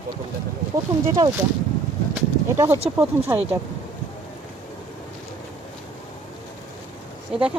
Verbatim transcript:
প্রথম যেটা ওইটা, এটা হচ্ছে প্রথম শাড়িটা। এই দেখেন